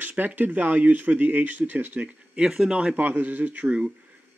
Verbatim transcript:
expected values for the H statistic, if the null hypothesis is true,